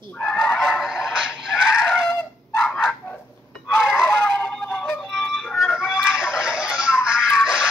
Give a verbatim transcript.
eat.